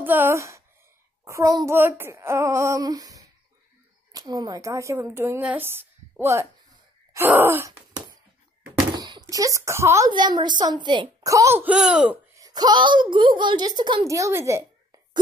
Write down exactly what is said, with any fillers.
the Chromebook, um, oh my gosh, if I'm doing this, what? Just call them or something. Call who? Call Google just to come deal with it.